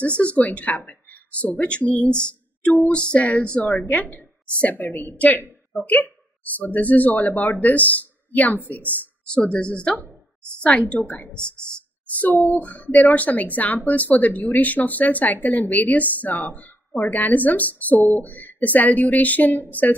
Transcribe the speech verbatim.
this is going to happen. So which means two cells are get separated. Okay. So this is all about this yum phase. So this is the cytokinesis. So there are some examples for the duration of cell cycle in various uh, organisms. So the cell duration, cell